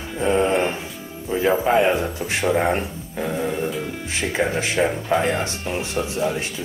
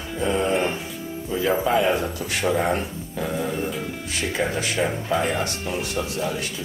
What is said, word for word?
Ugye a pályázatok során sikeresen pályáztunk szociális